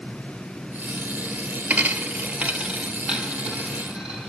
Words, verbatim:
(no speech)